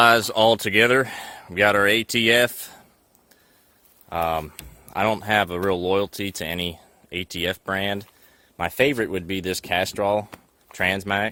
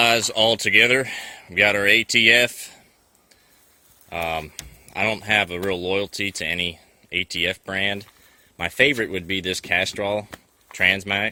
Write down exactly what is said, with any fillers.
all together. We've got our A T F. Um, I don't have a real loyalty to any A T F brand. My favorite would be this Castrol Transmax.